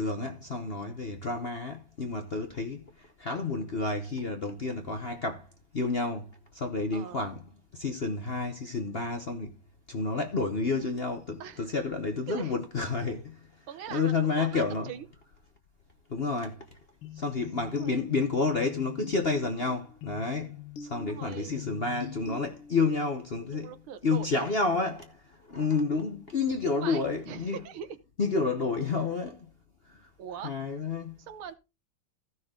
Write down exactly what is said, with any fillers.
thường á, xong nói về drama á, nhưng mà tớ thấy khá là buồn cười khi là đầu tiên là có hai cặp yêu nhau, sau đấy đến ờ. khoảng season hai, season ba xong thì chúng nó lại đổi người yêu cho nhau. Tớ, tớ xem cái đoạn đấy tớ rất là buồn cười. Có nghĩa là ừ, thân má kiểu nó chính. Đúng rồi. Xong thì bằng cái biến biến cố ở đấy chúng nó cứ chia tay dần nhau. Đấy. Xong đến khoảng đến season ba chúng nó lại yêu nhau, chúng nó sẽ yêu chéo nhau ấy. Ừ, đúng cứ như kiểu là đổi như, như kiểu là đổi nhau ấy. Ủa? Hay đấy. Xong mà